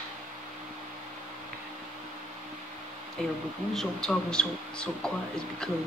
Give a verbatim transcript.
Hey, the reason I'm talking so so quiet is because